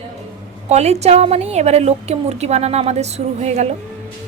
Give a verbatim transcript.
College যাওয়া মানেই এবারে লোককে মুরগি বানানো আমাদের শুরু হয়ে গেল।